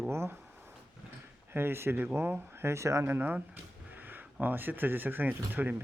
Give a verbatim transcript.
회의실이고, 회의실 안에는 어, 시트 지식성이 좀 틀립니다.